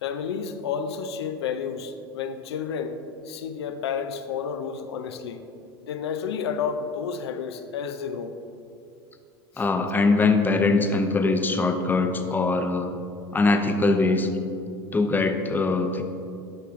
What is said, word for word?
Families also shape values. When children see their parents follow rules honestly, they naturally adopt those habits as they grow. Uh, and when parents encourage shortcuts or uh, unethical ways to get uh,